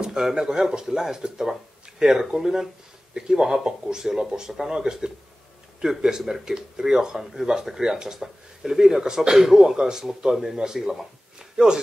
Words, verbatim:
melko helposti lähestyttävä, herkullinen ja kiva hapokkuus siellä lopussa. Tämä on oikeasti tyyppiesimerkki Riojan hyvästä crianzasta. Eli viini, joka sopii ruoan kanssa, mutta toimii myös ilman. Joo, siis